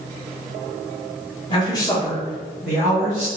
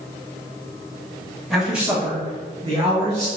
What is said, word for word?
After supper, the hours